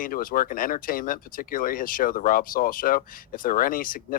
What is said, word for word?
into his work in entertainment, particularly his show, The Rob Saul Show. If there were any significant